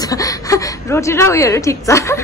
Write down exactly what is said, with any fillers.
रोटी र उयोहरू ठिक छ